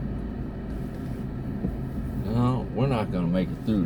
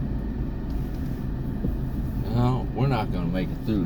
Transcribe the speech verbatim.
No, we're not going to make it through